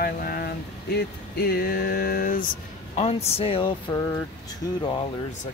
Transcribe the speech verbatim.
Thailand. It is on sale for two dollars a